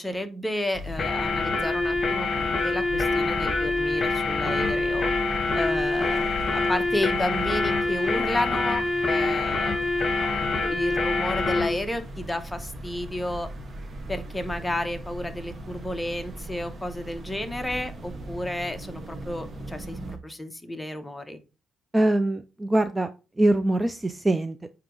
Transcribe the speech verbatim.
Piacerebbe, ehm, analizzare un attimo con te la questione del dormire sull'aereo. Ehm, a parte i bambini che urlano, ehm, il rumore dell'aereo ti dà fastidio perché magari hai paura delle turbolenze o cose del genere, oppure sono proprio cioè sei s proprio sensibile ai rumori? Ehm, guarda, il rumore si sente.